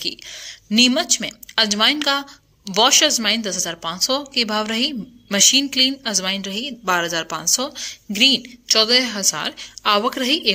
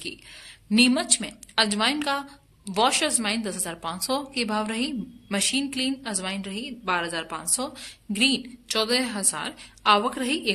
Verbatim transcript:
की। नीमच में अजवाइन का वॉश अजवाइन दस हजार पाँच सौ की भाव रही। मशीन क्लीन अजवाइन रही बारह हजार पाँच सौ। ग्रीन चौदह हजार। आवक रही